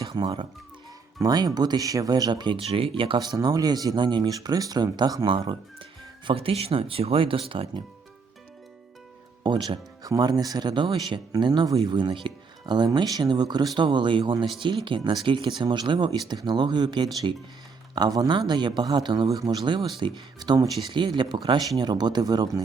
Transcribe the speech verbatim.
хмара. Має бути ще вежа п'ять джі, яка встановлює з'єднання між пристроєм та хмарою. Фактично, цього й достатньо. Отже, хмарне середовище не новий винахід, але ми ще не використовували його настільки, наскільки це можливо із технологією п'ять джі, а вона дає багато нових можливостей, в тому числі для покращення роботи виробництва.